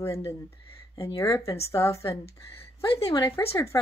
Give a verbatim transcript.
and, and Europe and stuff. And funny thing, when I first heard